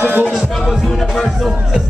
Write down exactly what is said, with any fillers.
The golden sky was universal.